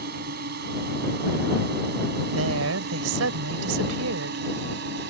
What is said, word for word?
There they suddenly disappeared.